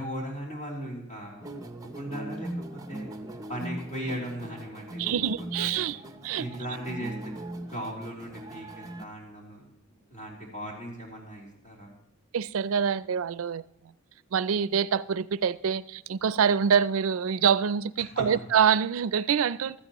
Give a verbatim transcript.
ఊరగానే వాళ్ళు ఇంకా ఉండాలా? లేకపోతే పనికి పోయడం గానివ్వండి, లేకపోతే ఇట్లాంటివి చేస్తే జాబ్‌లో నుండి పీకేస్తా అనడం లాంటి వార్నింగ్స్ ఏమన్నా ఇస్తారా? ఇస్తారు గదండీ వాళ్ళు. మళ్ళీ ఇదే తప్పు రిపీట్ అయితే ఇంకోసారి ఉండరు మీరు ఈ జాబ్‌లో నుంచి పీకి పడేస్తా అని గట్టిగా అంటుంటారు.